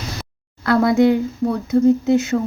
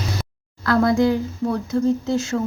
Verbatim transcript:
আমাদের মধ্যবিত্তের